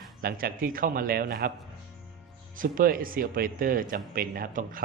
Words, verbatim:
หลังจากที่เข้ามาแล้วนะครับ Super เอส ซี Operator จำเป็นนะครับต้องเข้า